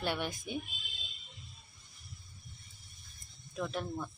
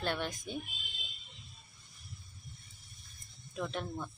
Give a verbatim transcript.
ఫ్లవర్స్ది total